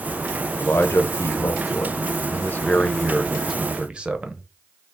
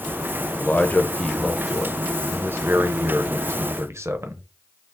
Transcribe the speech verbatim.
Elijah P. Lovejoy. In this very year of eighteen thirty-seven.